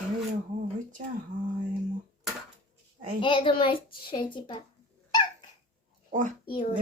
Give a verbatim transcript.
Ми його витягаємо. Ей. Я думаю, що типа так. О, і